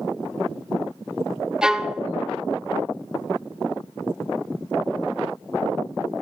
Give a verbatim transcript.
(no speech)